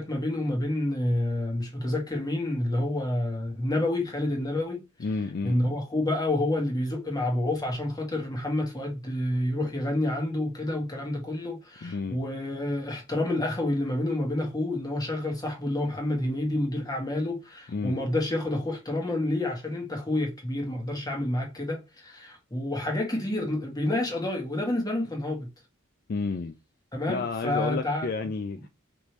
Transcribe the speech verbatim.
ما بينه وما بين آه، مش متذكر مين، اللي هو النبوي، خالد النبوي، امم ان هو اخوه بقى، وهو اللي بيزق مع ابو عوف عشان خاطر محمد فؤاد آه، يروح يغني عنده وكده والكلام ده كله. امم واحترام الاخوي اللي ما بينه وما بين اخوه، ان هو شغل صاحبه اللي هو محمد هنيدي مدير اعماله، وما رضاش ياخد اخوه احتراما ليه، عشان انت اخويا الكبير ما اقدرش اعمل معاك كده. وحاجات كتير بيناقش قضايا، وده بالنسبه لهم كان هابط. امم تمام. انا عايز اقول لك فتع... يعني